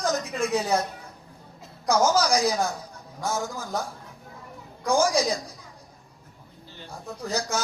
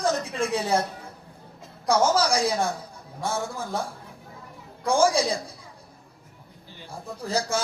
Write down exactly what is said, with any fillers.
तिकडे गेल्यात, कवा माघारी येणार? नारद म्हणला कवा गेल्यात? आता तुझ्या का